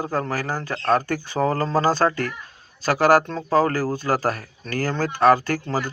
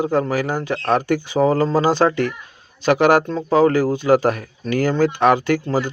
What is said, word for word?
सरकार महिलांच्या आर्थिक स्वावलंबनासाठी सकारात्मक पावले उचलत आहे. नियमित आर्थिक मदत